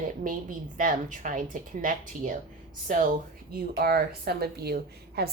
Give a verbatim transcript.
It may be them trying to connect to you. So you are, some of you have